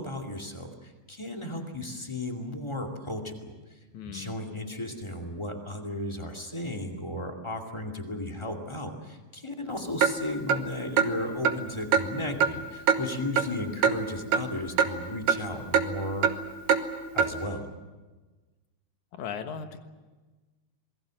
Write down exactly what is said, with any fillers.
about yourself can help you seem more approachable. Hmm. Showing interest in what others are saying or offering to really help out can also signal that you're open to connecting, which usually encourages others to reach out more as well. All right, I'll have to